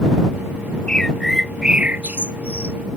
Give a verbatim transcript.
(no speech)